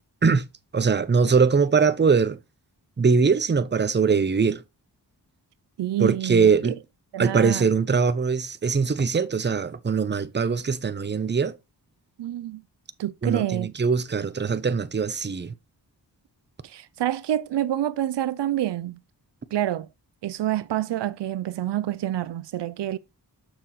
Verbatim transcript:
O sea, no solo como para poder vivir, sino para sobrevivir. Sí, es Porque que al era... parecer un trabajo es, es insuficiente. O sea, con lo mal pagos que están hoy en día, Mm, ¿tú uno tiene crees? que buscar otras alternativas. Sí, ¿Sabes qué? Me pongo a pensar también. Claro, eso da espacio a que empecemos a cuestionarnos. ¿Será que él